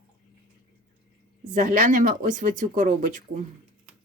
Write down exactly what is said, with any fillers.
Заглянемо ось в цю коробочку.